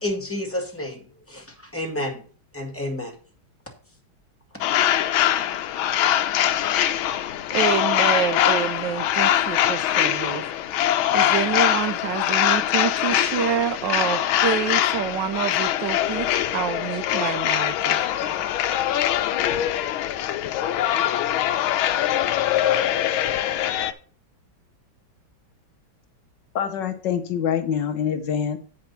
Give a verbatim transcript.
In Jesus' name, amen and amen. Amen, amen. Thank you, Pastor Love. If anyone has anything to share or pray for one of the topics, I will make my mic. Father, I thank you right now in advance